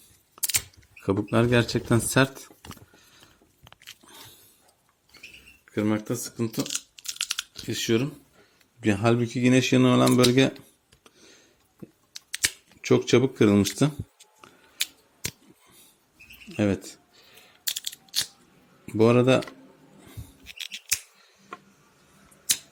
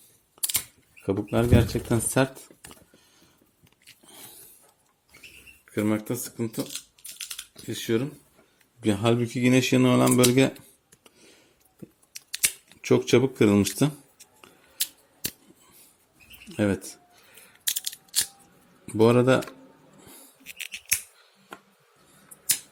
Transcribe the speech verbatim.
Kabuklar gerçekten sert. Kırmakta sıkıntı yaşıyorum. Halbuki güneş yanığı olan bölge çok çabuk kırılmıştı. Evet. Bu arada